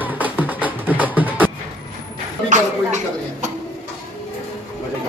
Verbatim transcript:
कोई दिक्कत नहीं है।